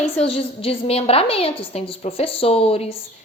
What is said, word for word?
seus desmembramentos, tem dos professores,